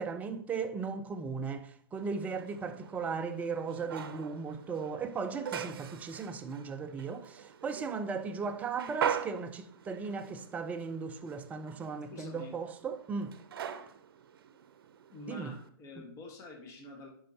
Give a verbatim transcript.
veramente non comune, con dei verdi particolari, dei rosa, dei blu, molto... e poi gente simpaticissima, si mangia da Dio. Poi siamo andati giù a Cabras, che è una cittadina che sta venendo su, la stanno insomma mettendo a posto. Mm. Ma eh, Bosa è vicino ad